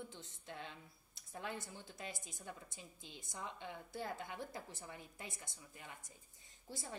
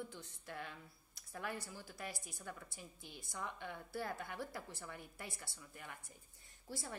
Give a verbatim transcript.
mõõtust, seda laiuse mõõtu täiesti sada protsenti tõe pähe võtta, kui sa valid täiskasvanute jalatseid. Kui sa valid